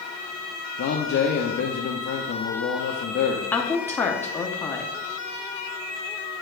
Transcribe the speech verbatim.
John Jay and Benjamin Franklin were rolled up and buried. Apple tart or pie?